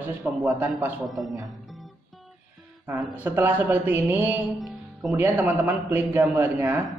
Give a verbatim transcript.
proses pembuatan pas fotonya. Nah, setelah seperti ini, kemudian teman-teman klik gambarnya.